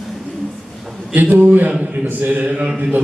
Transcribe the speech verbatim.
Itu yang di Mesir, kalau di